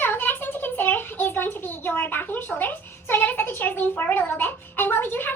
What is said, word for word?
So the next thing to consider is going to be your back and your shoulders. So I noticed that the chairs lean forward a little bit. And while we do have